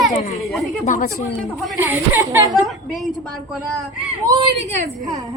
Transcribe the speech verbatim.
ধাবা ছিল বেঞ্চ বার করা ওই দিকে আছে। হ্যাঁ।